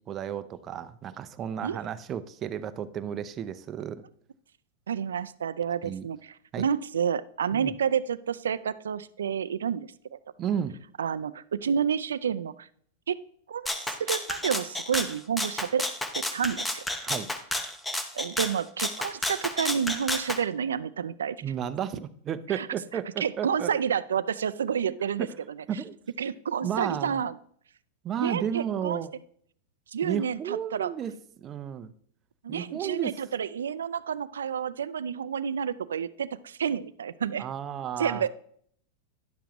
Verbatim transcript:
子だよとか、なんかそんな話を聞ければとっても嬉しいです。わかりました。ではですね、はい、まずアメリカでずっと生活をしているんですけれども、うん、あのうちの、ね、主人も結婚するまではすごい日本語喋ってたんですよ。はい。でも結婚した途端に日本語喋るのやめたみたいで。なんだそれ。結婚詐欺だって私はすごい言ってるんですけどね。結婚詐欺だ。まあ、まあね、でも結婚してじゅうねん経ったら。です。うんね、じゅうねん経ったら家の中の会話は全部日本語になるとか言ってたくせにみたいなね。あ全部。